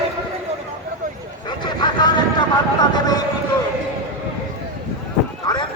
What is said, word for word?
বেঁচে থাকার একটা বার্তা দেবে।